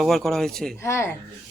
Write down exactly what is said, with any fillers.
ব্যবহার করা হয়েছে? হ্যাঁ।